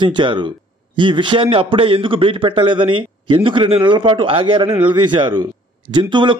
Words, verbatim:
ప్రశ్నించారు. ఈ విషయాన్ని అప్పుడే ఎందుకు బయట పెట్టలేదని, ఎందుకు రెండు నెలల పాటు ఆగారని నిలదీశారు. జంతువుల